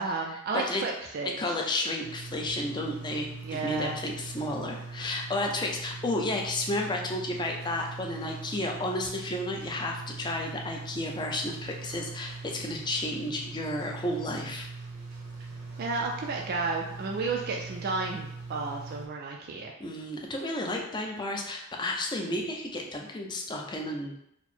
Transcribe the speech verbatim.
Um, I like they, Twixes. They call it shrinkflation, don't they? Yeah. They made everything smaller. Oh, and Twix. Oh, yeah, because remember I told you about that one in IKEA. Honestly, if you're not, you have to try the IKEA version of Twixes. It's going to change your whole life. Yeah, I'll give it a go. I mean, we always get some Dime bars over in IKEA. Mm, I don't really like Dime bars, but actually maybe I could get Duncan to stop in and